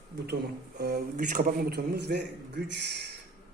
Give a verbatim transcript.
butonu, güç kapatma butonumuz ve güç